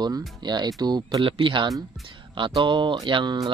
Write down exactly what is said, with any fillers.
yaitu berlebihan atau yang